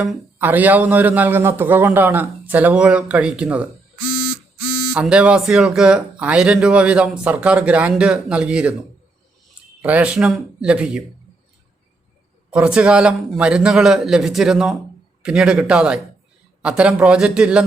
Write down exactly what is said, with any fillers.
അറിയാവുന്നവരും നൽകുന്ന തുക കൊണ്ടാണ് ചെലവുകൾ കഴിക്കുന്നത്. അന്തേവാസികൾക്ക് ആയിരം രൂപ വീതം സർക്കാർ ഗ്രാൻഡ് നൽകിയിരുന്നു. റേഷനും ലഭിക്കും. കുറച്ചു കാലം മരുന്നുകൾ ലഭിച്ചിരുന്നു, പിന്നീട് കിട്ടാതായി. അത്തരം പ്രോജക്റ്റ് ഇല്ലെന്ന്